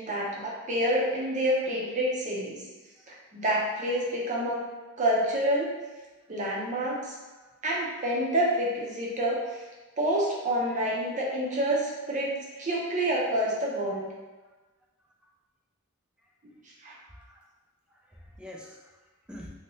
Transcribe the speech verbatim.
that appear in their favorite series. That place become a cultural landmarks, and when the visitor post online, the interest spreads quickly across the world. Yes.